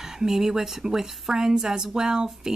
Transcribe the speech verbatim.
maybe with, with friends as well,